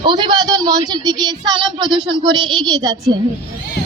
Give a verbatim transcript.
অভিবাদন মঞ্চের দিকে সালাম প্রদর্শন করে এগিয়ে যাচ্ছেন।